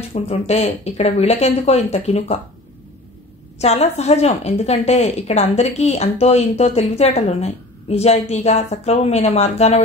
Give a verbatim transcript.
సంపాదించుకుంటుంటే ఇక్కడ వీళ్ళకెందుకో ఇంత కినుక. చాలా సహజం, ఎందుకంటే ఇక్కడ అందరికీ అంతో ఇంతో తెలివితేటలున్నాయి. నిజాయితీగా సక్రమమైన మార్గాన